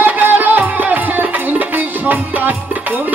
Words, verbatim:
তিনটি সন্তান